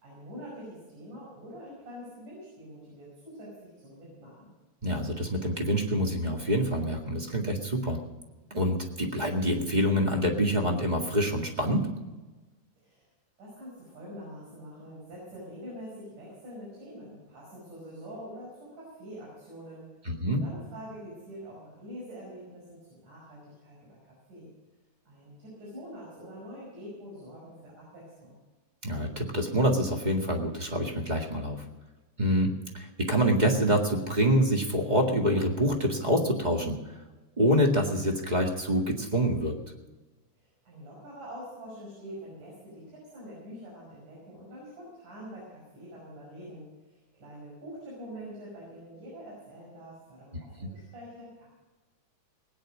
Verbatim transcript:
Ein monatliches Thema oder ein kleines Gewinnspiel motiviert zusätzlich zum Mitmachen. Ja, also das mit dem Gewinnspiel muss ich mir auf jeden Fall merken. Das klingt echt super. Und wie bleiben die Empfehlungen an der Bücherwand immer frisch und spannend? Das kannst du folgendermaßen machen. Setze regelmäßig wechselnde Themen, passend zur Saison oder zu Kaffeeaktionen. Und Mhm. dann frage gezielt auch nach Leseerlebnissen zu Nachhaltigkeit oder Kaffee. Ein Tipp des Monats oder neue Deko sorgen für Abwechslung. Ja, der Tipp des Monats ist auf jeden Fall gut. Das schreibe ich mir gleich mal auf. Hm, wie kann man denn Gäste dazu bringen, sich vor Ort über ihre Buchtipps auszutauschen, ohne dass es jetzt gleich zu gezwungen wirkt? Ein lockerer Austausch entsteht, wenn Gäste die Tipps an der Bücherwand entdecken und dann spontan bei Kaffee darüber reden. Kleine Buchtippmomente, bei denen jeder erzählen darf, fördern offene Gespräche.